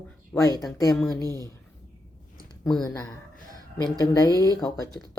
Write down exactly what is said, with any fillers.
ไว้ตั้งแต่มื้อนี้มื้อหน้าแม่นจังได๋เขาก็จะ